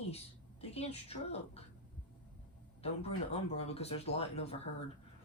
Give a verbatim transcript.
They're getting struck. Don't bring the umbrella because there's lightning overhead.